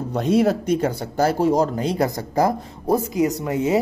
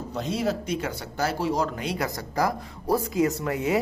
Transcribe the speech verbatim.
वही व्यक्ति कर सकता है, कोई और नहीं कर सकता, उस केस में ये